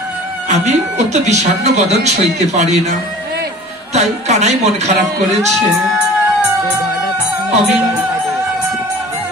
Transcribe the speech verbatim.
আমি অত বিষণ্ণ বদন সইতে পারি না, তাই কানাই মন খারাপ করেছে। আমি